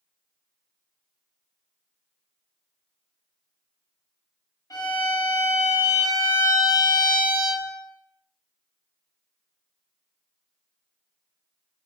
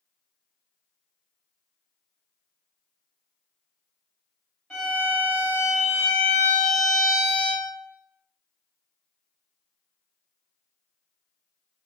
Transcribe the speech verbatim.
(no speech)